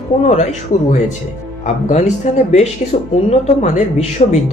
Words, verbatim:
পুনরায় শুরু হয়েছে। আফগানিস্তানে বেশ কিছু উন্নত মানের বিশ্ববিদ্যালয়